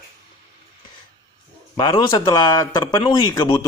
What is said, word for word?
Baru setelah terpenuhi kebutuhan